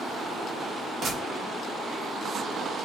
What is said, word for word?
(no speech)